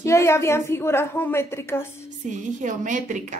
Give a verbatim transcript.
Y ahí habían figuras geométricas. Sí, geométricas.